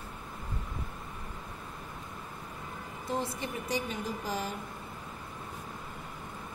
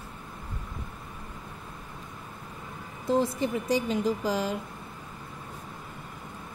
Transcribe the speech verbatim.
तो उसके प्रत्येक बिंदु पर